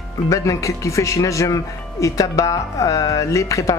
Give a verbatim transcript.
بدنا كيفاش ينجم يتبع لي بريباراسيون